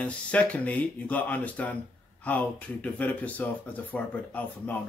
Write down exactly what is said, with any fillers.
And secondly, you got to understand how to develop yourself as a thoroughbred alpha male.